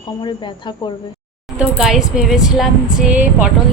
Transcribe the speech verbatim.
কোমরে ব্যথা করবে। তো গাইস ভেবেছিলাম যে পটল